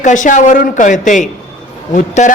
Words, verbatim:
कशावरून कळते? उत्तर